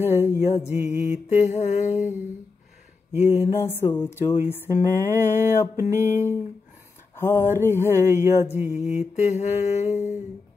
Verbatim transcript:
है या जीत है ये ना सोचो, इसमें अपनी हार है या जीत है।